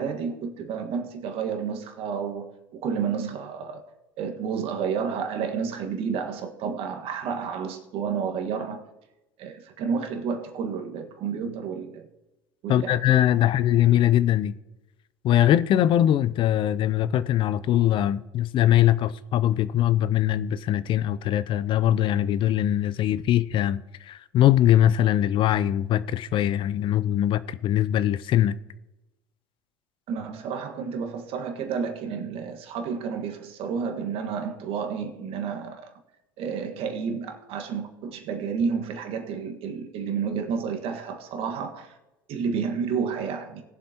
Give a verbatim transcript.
دي كنت بمسك اغير نسخه وكل ما نسخه تبوظ اغيرها، الاقي نسخه جديده اسطبها احرقها على الاسطوانه واغيرها. فكان واخد وقتي كله الكمبيوتر وال طب ده واللاب. ده ده حاجة جميلة جدا دي. وغير كده برضو انت زي ما ذكرت ان على طول زمايلك او صحابك بيكونوا اكبر منك بسنتين او ثلاثة، ده برضو يعني بيدل ان زي فيه نضج مثلا للوعي مبكر شوية، يعني نضج مبكر بالنسبة للي في سنك. انا بصراحه كنت بفسرها كده، لكن ال- اصحابي كانوا بيفسروها بان انا انطوائي، ان انا آه، كئيب، عشان ما كنتش بجاريهم في الحاجات ال- ال- اللي من وجهه نظري تافهه بصراحه اللي بيعملوها يعني.